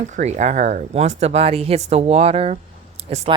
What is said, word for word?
concrete, I heard. Once the body hits the water, it's like